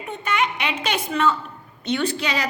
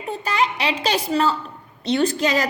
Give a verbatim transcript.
होता है, एट का इसमें यूज़ किया जाता है